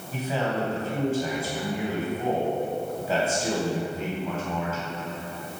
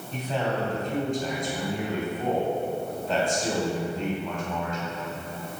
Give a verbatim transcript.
He found that the fuel tanks were nearly full, but that still didn't leave much margin.